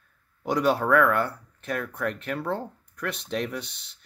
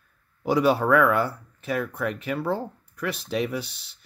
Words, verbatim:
Odubel Herrera, Craig Kimbrell, Chris Davis,